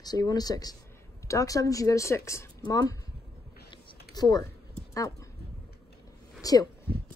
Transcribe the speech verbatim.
So you want a six. Doc sevens, you got a six. Mom, four. Out. Two.